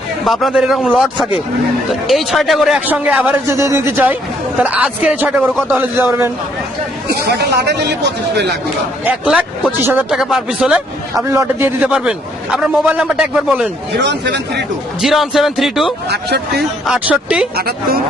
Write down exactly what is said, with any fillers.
বা আপনাদের এরকম লট থাকে, তো এই ছয়টা করে একসঙ্গে অ্যাভারেজ যদি নিতে চাই তাহলে আজকের এই ছয়টা করে কত হলে দিতে পারবেন? এক লাখ পঁচিশ হাজার টাকা পার পিস হলে আপনি লটে দিয়ে দিতে পারবেন। আপনার মোবাইল নাম্বারটা একবার বলেন। Zero one seven three two zero one seven three two আটষট্টি আটষট্টি আটাত্তর